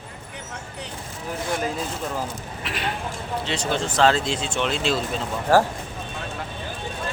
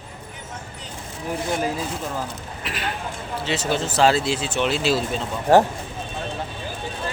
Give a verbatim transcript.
લઈને શું કરવાનું? જોઈ શકો છો સારી દેશી ચોળી નેવું રૂપિયાનો ભાવ. હા